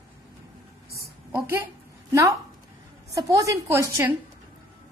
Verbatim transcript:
Okay. Now, suppose in question